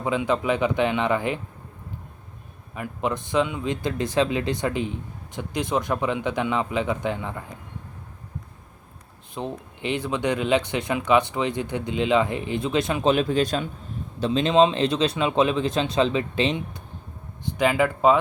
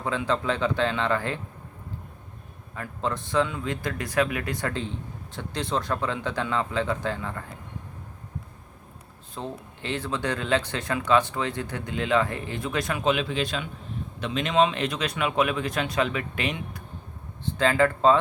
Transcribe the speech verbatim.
पर्यंत अप्लाय करता येणार आहे आणि पर्सन विथ डिसॅबिलिटीसाठी छत्तीस वर्षापर्यंत त्यांना अप्लाय करता येणार आहे. सो एजमध्ये रिलॅक्सेशन कास्ट वाईज इथे दिलेलं आहे. Education qualification, the minimum educational qualification shall be tenth standard pass